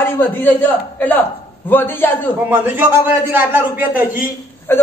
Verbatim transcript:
વધી જાય છે એટલે વધી જશે. મને જો ખબર હતી કે આટલા રૂપિયા થશે.